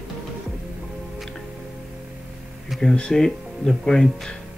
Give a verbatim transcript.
You can see the paint